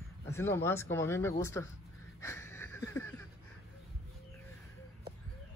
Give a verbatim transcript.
Así nomás, como a mí me gusta.